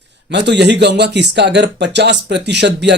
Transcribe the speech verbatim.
मैं तो यही कहूंगा कि इसका अगर पचास प्रतिशत भी